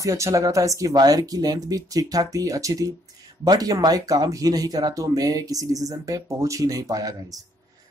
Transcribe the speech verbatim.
अच्छा लग रहा था, इसकी वायर की लेंथ भी ठीक ठाक थी, अच्छी थी, बट ये माइक काम ही नहीं करा, तो मैं किसी डिसीजन पे पहुंच ही नहीं पाया गाइस।